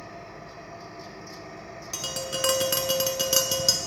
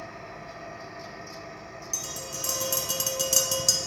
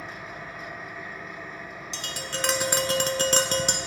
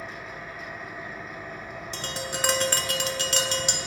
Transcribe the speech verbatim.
(no speech)